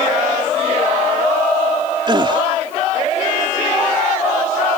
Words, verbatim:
(no speech)